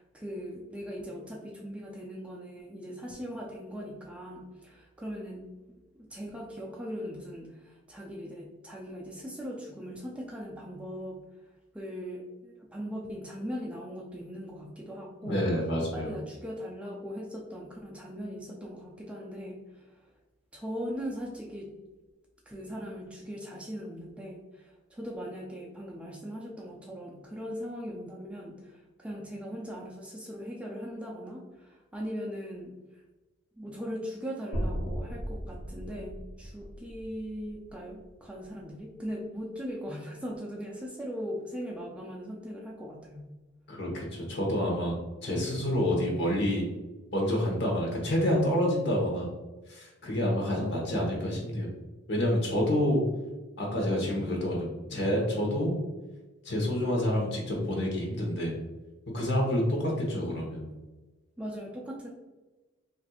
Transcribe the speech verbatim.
그 내가 이제 어차피 좀비가 되는 거는 이제 사실화된 거니까 그러면은 제가 기억하기로는 무슨 자기 이제 자기가 이제 스스로 죽음을 선택하는 방법을 방법인 장면이 나온 것도 있는 것 같기도 하고 네네, 맞아요. 자기가 죽여달라고 했었던 그런 장면이 있었던 것 같기도 한데 저는 솔직히 그 사람을 죽일 자신은 없는데 저도 만약에 방금 말씀하셨던 것처럼 그런 상황이 온다면 그냥 제가 혼자 알아서 스스로 해결을 한다거나 아니면은 뭐 저를 죽여달라고 할 것 같은데 죽일까요? 가는 사람들이? 근데 못 죽일 것 같아서 저도 그냥 스스로 생을 마감하는 선택을 할 것 같아요. 그렇겠죠. 저도 아마 제 스스로 어디 멀리 먼저 간다거나, 그러니까 최대한 떨어진다거나, 그게 아마 가장 낫지 않을까 싶네요. 왜냐하면 저도 아까 제가 질문 드렸던 것처럼 제 저도 제 소중한 사람을 직접 보내기 힘든데 그 사람들도 똑같겠죠, 그러면. 맞아요. 똑같은